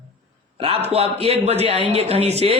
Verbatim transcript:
रात को आप एक बजे आएंगे कहीं से,